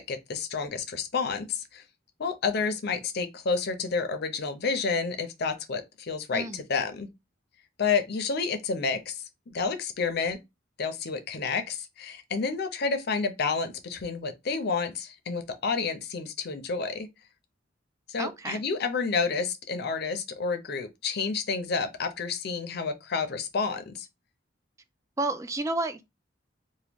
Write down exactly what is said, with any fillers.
get the strongest response, while others might stay closer to their original vision if that's what feels right to Mm, them. But usually it's a mix. They'll experiment, they'll see what connects, and then they'll try to find a balance between what they want and what the audience seems to enjoy. So, have okay. you ever noticed an artist or a group change things up after seeing how a crowd responds? Well, you know what?